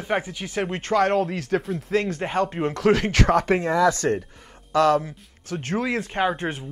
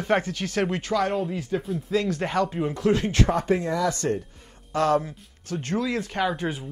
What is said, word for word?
the fact that she said we tried all these different things to help you, including dropping acid. Um, so Julian's character is